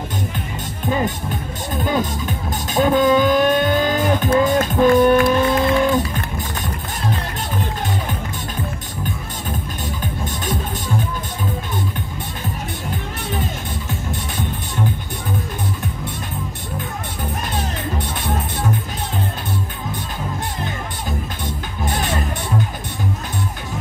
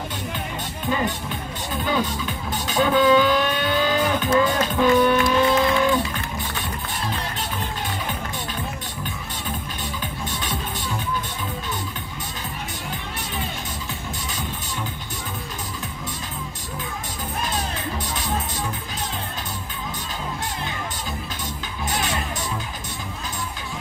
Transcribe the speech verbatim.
tres, dos, uno, tiempo.